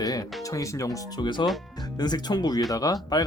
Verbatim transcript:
청이신정수 쪽에서 은색 총구 위에다가 빨간